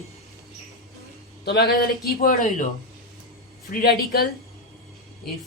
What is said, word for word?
তোমার কাছে তাহলে কি পড়ে রইল? ফ্রি র্যাডিক্যাল, এই